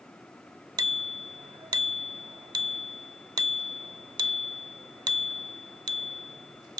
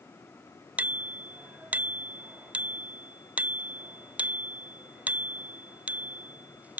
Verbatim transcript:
(no speech)